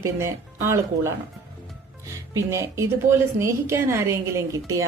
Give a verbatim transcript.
പിന്നെ ആള് കൂളാണ്. പിന്നെ ഇതുപോലെ സ്നേഹിക്കാൻ ആരെങ്കിലും കിട്ടിയാൽ